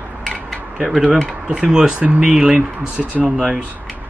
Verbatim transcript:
Get rid of them. Nothing worse than kneeling and sitting on those.